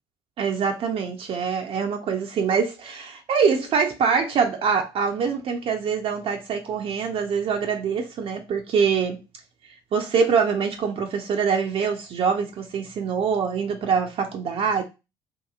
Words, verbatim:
Exatamente, é é uma coisa assim, mas é isso, faz parte, a a ao mesmo tempo que às vezes dá vontade de sair correndo, às vezes eu agradeço, né, porque você provavelmente como professora deve ver os jovens que você ensinou indo pra faculdade